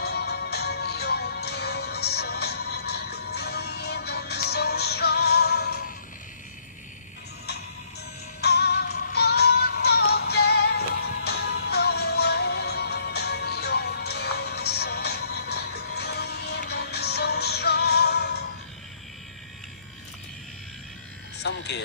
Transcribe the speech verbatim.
Some